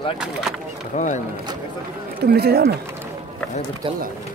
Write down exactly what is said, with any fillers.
तुम नीचे जाओ ना, चलना।